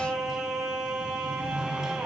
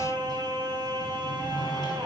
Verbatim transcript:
(no speech)